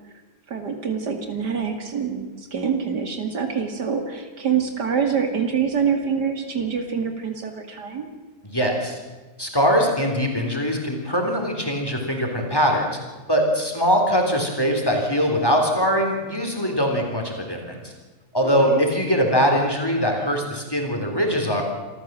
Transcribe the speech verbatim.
for like things like genetics and skin conditions. Okay, so can scars or injuries on your fingers change your fingerprints over time? Yes, scars and deep injuries can permanently change your fingerprint patterns, but small cuts or scrapes that heal without scarring usually don't make much of a difference. Although, if you get a bad injury that hurts the skin where the ridges are,